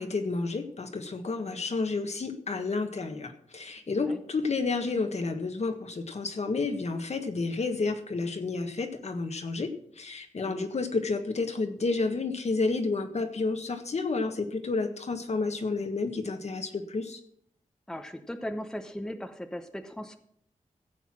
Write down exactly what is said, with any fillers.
arrêter de manger parce que son corps va changer aussi à l'intérieur. Et Ouais. donc, toute l'énergie dont elle a besoin pour se transformer vient en fait des réserves que la chenille a faites avant de changer. Mais alors, du coup, est-ce que tu as peut-être déjà vu une chrysalide ou un papillon sortir ou alors c'est plutôt la transformation en elle-même qui t'intéresse le plus? Alors, je suis totalement fascinée par cet aspect